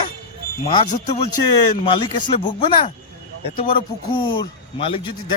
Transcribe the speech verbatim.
মাছ ধরতে বলছেন, মালিক আসলে ভুগবে না? এত বড় পুকুর, মালিক যদি